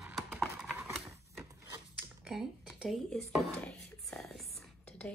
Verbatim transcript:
Okay, today is the day, it says.